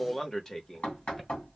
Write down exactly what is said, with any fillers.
undertaking.